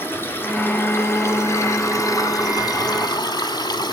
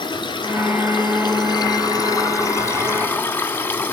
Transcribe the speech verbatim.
(no speech)